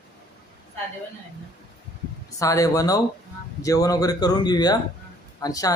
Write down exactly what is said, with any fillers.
साधे बनव, जेवण वगैरे करून घेऊया आणि